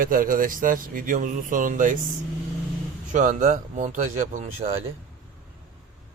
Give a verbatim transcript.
Evet arkadaşlar, videomuzun sonundayız. Şu anda montaj yapılmış hali.